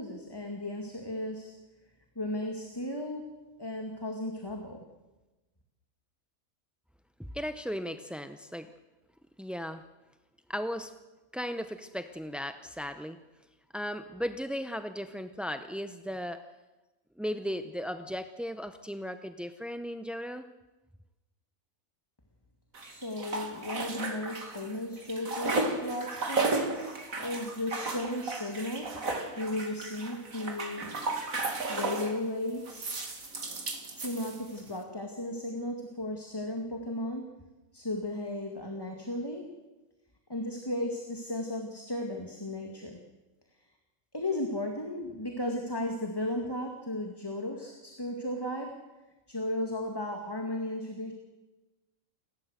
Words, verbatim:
And the answer is remain still and causing trouble. It actually makes sense. Like, yeah, I was kind of expecting that, sadly. Um, but do they have a different plot? Is the maybe the, the objective of Team Rocket different in Johto? So one of the most famous Johto plot is the solar signal you receive through radio waves. Team Rocket is broadcasting a signal to force certain Pokemon to behave unnaturally, and this creates this sense of disturbance in nature. It is important because it ties the villain plot to Johto's spiritual vibe. Johto is all about harmony and tradition.